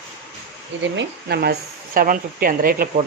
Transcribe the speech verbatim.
இதுவுமே நம்ம seven fifty அந்த ரேட்டில் போட்டு